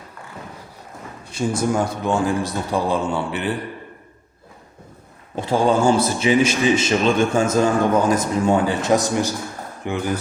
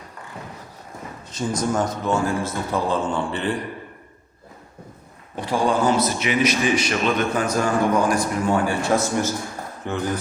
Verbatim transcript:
İkinci mərtuban evimizin otaqlarından biri. Otaqların hamısı genişdir, işıqlıdır. Pəncərənin qabağını heç bir maneə kəsmir. Gördüyünüz